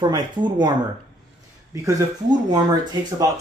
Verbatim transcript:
for my food warmer. Because a food warmer, it takes about